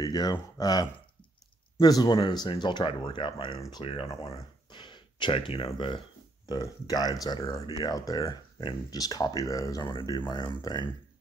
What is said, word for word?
There you go. Uh, this is one of those things. I'll try to work out my own clear. I don't want to check, you know, the, the guides that are already out there and just copy those. I'm going to do my own thing.